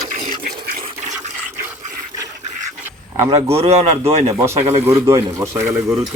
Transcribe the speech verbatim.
আমরা গরু আর দই না, বর্ষাকালে গরু দই না, বর্ষাকালে গরু